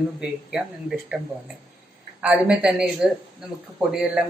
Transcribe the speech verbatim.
ഉപയോഗിക്കാം നിങ്ങളുടെ ഇഷ്ടം പോലെ. ആദ്യമേ തന്നെ ഇത് നമുക്ക് പൊടിയെല്ലാം